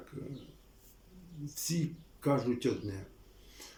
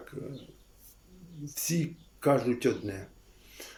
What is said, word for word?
всі кажуть одне.